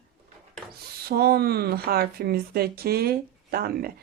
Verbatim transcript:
son harfimizdeki den mi?